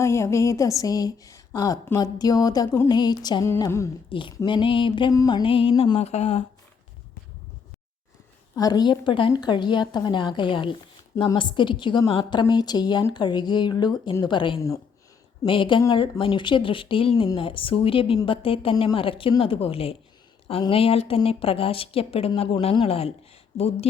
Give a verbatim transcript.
വേദസേ ആത്മദ്യോതഗുണേ ചന്നം ഇഹ്മനേ ബ്രഹ്മണേ നമഃ. അറിയപ്പെടാൻ കഴിയാത്തവനാകയാൽ നമസ്കരിക്കുക മാത്രമേ ചെയ്യാൻ കഴിയുകയുള്ളൂ എന്ന് പറയുന്നു. മേഘങ്ങൾ മനുഷ്യദൃഷ്ടിയിൽ നിന്ന് സൂര്യബിംബത്തെ തന്നെ മറയ്ക്കുന്നതുപോലെ അങ്ങയാൽ തന്നെ പ്രകാശിക്കപ്പെടുന്ന ഗുണങ്ങളാൽ ബുദ്ധി